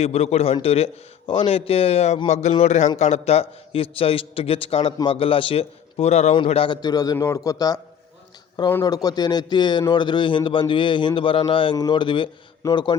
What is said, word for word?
ಇಬ್ಬರು ಕೂಡ ಹೊಂಟಿವ್ರಿ. ಅವನೈತಿ ಮಗ್ಗಲ್ ನೋಡ್ರಿ ಹೆಂಗೆ ಕಾಣುತ್ತಾ, ಇಷ್ಟು ಇಷ್ಟು ಗೆಚ್ಚು ಕಾಣುತ್ತೆ ಮಗ್ಗಲಾಶಿ. ಪೂರಾ ರೌಂಡ್ ಹೊಡ್ಯಾಕತ್ತೀವ್ರಿ ಅದನ್ನ ನೋಡ್ಕೋತ ರೌಂಡ್ ಹೊಡ್ಕೋತ ಏನೈತಿ ನೋಡಿದ್ವಿ. ಹಿಂದೆ ಬಂದ್ವಿ, ಹಿಂದೆ ಬರೋಣ ಹಿಂಗೆ ನೋಡಿದ್ವಿ. ನೋಡ್ಕೊಂಡು